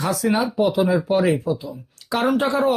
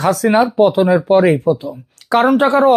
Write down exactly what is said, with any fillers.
হাসিনার পতনের পরেই প্রথম। কারণটা কারো